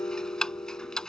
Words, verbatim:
(no speech)